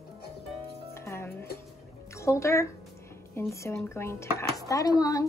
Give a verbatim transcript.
um, holder. And so I'm going to pass that along.